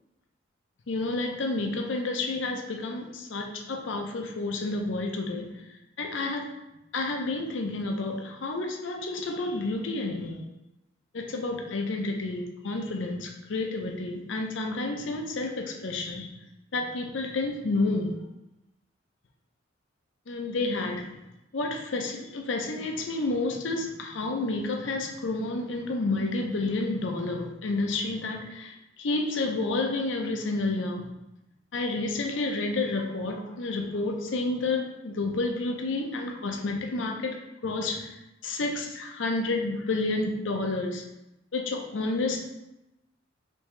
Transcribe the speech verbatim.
You know, like the makeup industry has become such a powerful force in the world today. And I have I have been thinking about how it's not just about beauty anymore. It's about identity, confidence, creativity, and sometimes even self-expression that people didn't know um, they had. What fasc- fascinates me most is how makeup has grown into multi-billion dollar industry that keeps evolving every single year. I recently read a report, a report saying the global beauty and cosmetic market crossed six hundred billion dollars, which honest